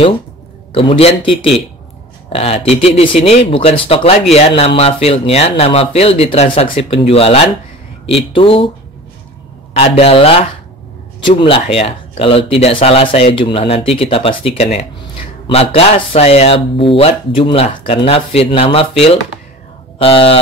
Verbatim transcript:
kemudian titik. Nah, titik di sini bukan stok lagi ya, nama fieldnya, nama field di transaksi penjualan itu adalah jumlah ya. Kalau tidak salah saya jumlah, nanti kita pastikan ya. Maka saya buat jumlah karena field, nama field uh,